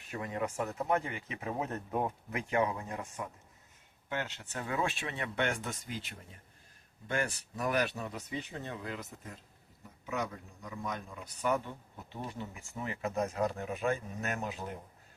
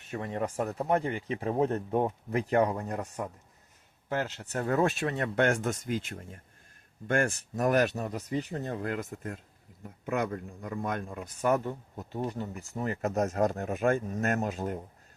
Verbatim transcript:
вирощування розсади томатів, які приводять до витягування розсади. Перше, це вирощування без досвідчування. Без належного досвідчення виростити правильну, нормальну розсаду, потужну, міцну, яка дасть гарний врожай, неможливо.